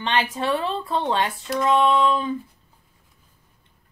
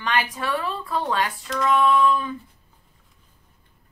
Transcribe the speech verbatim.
My total cholesterol